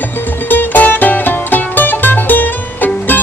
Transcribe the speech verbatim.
(no speech)